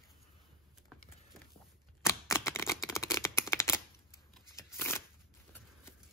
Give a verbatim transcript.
(no speech)